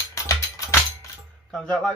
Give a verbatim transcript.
Cảm giác lại